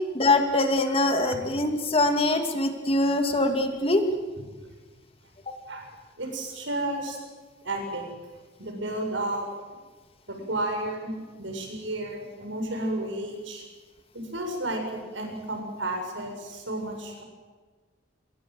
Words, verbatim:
that reno- resonates with you so deeply? It's just epic. The build up, the choir, the sheer emotional weight. It feels like it encompasses so much.